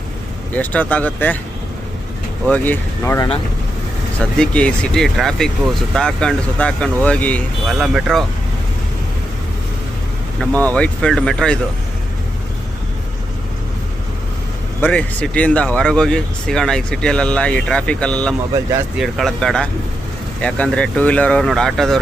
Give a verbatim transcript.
ಎಷ್ಟೊತ್ತಾಗುತ್ತೆ ಹೋಗಿ ನೋಡೋಣ. ಸದ್ಯಕ್ಕೆ ಈ ಸಿಟಿ ಟ್ರಾಫಿಕ್ಕು ಸುತ್ತಾಕೊಂಡು ಸುತ್ತಾಕೊಂಡು ಹೋಗಿ ಇವೆಲ್ಲ ಮೆಟ್ರೋ, ನಮ್ಮ ವೈಟ್ಫೀಲ್ಡ್ ಮೆಟ್ರೋ ಇದು. ಬರ್ರಿ ಸಿಟಿಯಿಂದ ಹೊರಗೋಗಿ ಸಿಗೋಣ. ಈ ಸಿಟಿಯಲ್ಲೆಲ್ಲ ಈ ಟ್ರಾಫಿಕಲ್ಲೆಲ್ಲ ಮೊಬೈಲ್ ಜಾಸ್ತಿ ಹಿಡ್ಕೊಳ್ಳೋದು ಬೇಡ, ಯಾಕಂದರೆ ಟೂ ವೀಲರು ನೋಡಿ ಆಟೋದವ್ರು